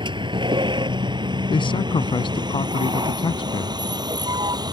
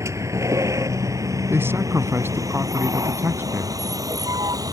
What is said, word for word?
They sacrificed the property of the taxpayer.